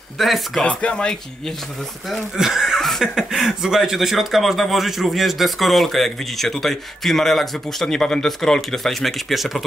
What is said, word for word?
Deska. Deska, Majki. Jeździ to deskę? Słuchajcie, do środka można włożyć również deskorolkę, jak widzicie. Tutaj firma Relax wypuszcza niebawem deskorolki. Dostaliśmy jakieś pierwsze prototypy.